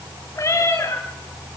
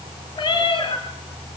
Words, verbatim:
(no speech)